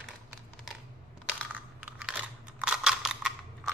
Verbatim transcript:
(no speech)